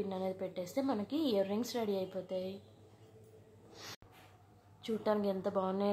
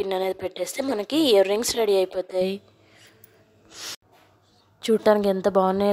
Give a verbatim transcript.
Pin అనేది పెట్టేస్తే మనకి ఇయర్ రింగ్స్ రెడీ అయిపోతాయి. చూడటానికి ఎంత బాగున్నాయి